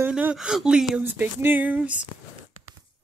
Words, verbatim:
Liam's big news.